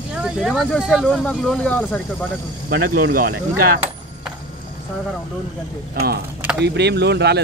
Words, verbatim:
పెద్ద మనిషి వస్తే లోన్ మాకు లోన్ కావాలి సార్ ఇక్కడ బండకు బండకు లోన్ కావాలి ఇంకా సహకారం లోన్ కంటే ఇప్పుడు ఏం లోన్ రాలేదు